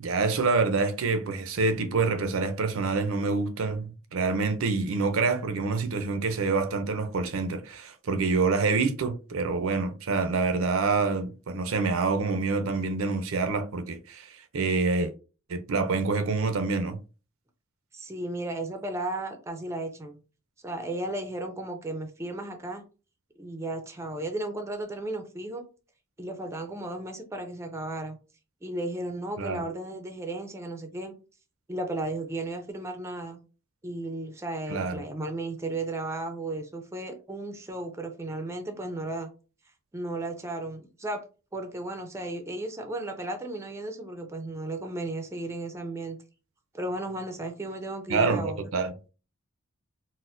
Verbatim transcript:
Ya eso la verdad es que pues ese tipo de represalias personales no me gustan realmente y, y no creas porque es una situación que se ve bastante en los call centers, porque yo las he visto, pero bueno, o sea, la verdad, pues no sé, me ha dado como miedo también denunciarlas porque eh, eh, la pueden coger con uno también, ¿no? Sí, mira, esa pelada casi la echan. O sea, ella le dijeron como que me firmas acá y ya, chao. Ella tenía un contrato a término fijo y le faltaban como dos meses para que se acabara. Y le dijeron, no, que la Claro, orden es de gerencia, que no sé qué. Y la pelada dijo que ya no iba a firmar nada. Y, o sea, eh, que la claro. llamó al Ministerio de Trabajo. Eso fue un show, pero finalmente pues no la, no la echaron. O sea, porque bueno, o sea, ellos, ellos- bueno, la pelada terminó yéndose porque pues no le convenía seguir en ese ambiente. Pero bueno, Juan, sabes que yo me tengo que ir Claro, no, ahora. total.